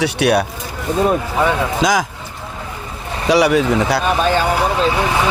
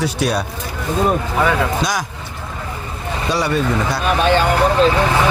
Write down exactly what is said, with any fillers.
টিয়া না কাল্লা বেচবি না থাক।